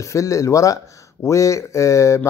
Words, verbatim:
في الورق و